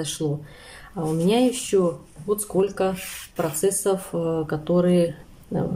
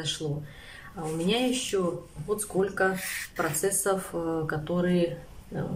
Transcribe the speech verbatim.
произошло. А у меня еще вот сколько процессов, которые